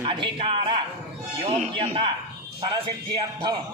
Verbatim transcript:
అధికార యోగ్యత ఫలసిద్ధ్యర్థం